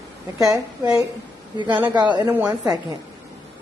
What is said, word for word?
Okay, wait. You're gonna go in one second.